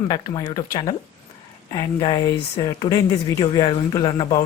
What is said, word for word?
back to my YouTube channel. And guys, uh, today in this video we are going to learn about